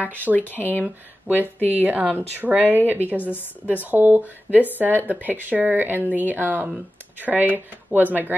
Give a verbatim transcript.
actually came with the um, tray, because this this whole this set, the picture and the um, tray was my grandma's.